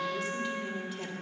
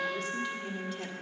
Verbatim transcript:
Listen to Union Tech